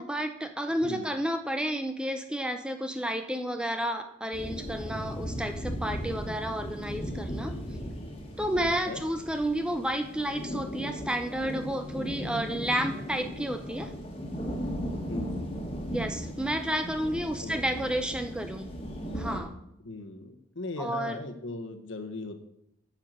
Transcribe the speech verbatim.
But अगर मुझे हुँ, करना पड़े इन केस कि ऐसे कुछ लाइटिंग वगैरह अरेंज करना, उस टाइप से पार्टी वगैरह ऑर्गेनाइज़ करना, तो ठीक मैं है। चूज़ करूँगी वो व्हाइट लाइट्स होती है स्टैंडर्ड, वो थोड़ी अ, लैंप टाइप की होती है। हुँ, यस, मैं ट्राई करूँगी उससे डेकोरेशन करूँ। हाँ, हुँ। नहीं, हाँ, और ये तो ज़रूरी हो